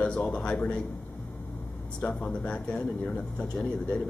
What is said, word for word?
does all the Hibernate stuff on the back end, and you don't have to touch any of the database.